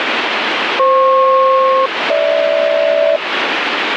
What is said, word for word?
(no speech)